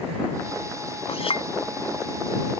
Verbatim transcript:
(no speech)